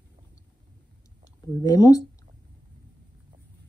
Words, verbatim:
Volvemos.